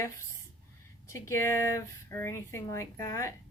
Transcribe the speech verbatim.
gifts to give or anything like that.